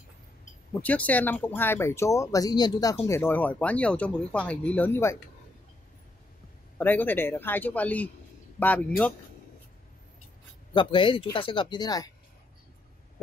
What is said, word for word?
Một chiếc xe năm cộng hai bảy chỗ, và dĩ nhiên chúng ta không thể đòi hỏi quá nhiều cho một cái khoang hành lý lớn như vậy. Ở đây có thể để được hai chiếc vali, ba bình nước. Gập ghế thì chúng ta sẽ gập như thế này.